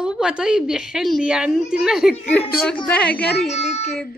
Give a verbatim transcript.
بابا طيب يحل يعني، انت مالك واخداها جري ليه كده؟